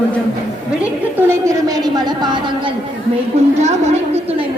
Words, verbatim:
விடைக்கு துணை திருமேனி மல பாதங்கள் மெய்குன்றா மொழிக்கு துணை